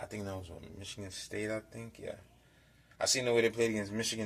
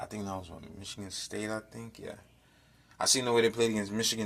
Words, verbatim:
I think that was what, Michigan State, I think, yeah. I seen the way they played against Michigan